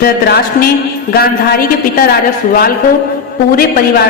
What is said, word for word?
धृतराष्ट्र ने गांधारी के पिता राजा सुबाल को पूरे परिवार